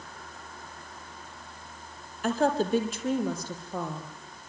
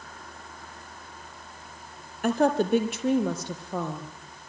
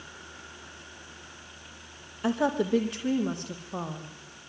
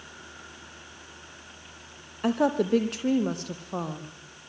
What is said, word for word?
I thought the big tree must have fallen.